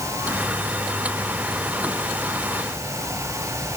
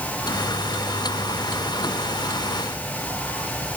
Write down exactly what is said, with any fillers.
(no speech)